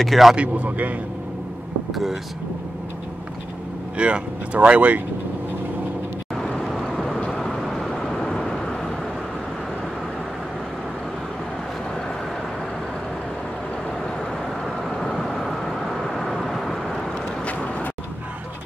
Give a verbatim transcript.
Take care of our peoples on game. Cause yeah, it's the right way.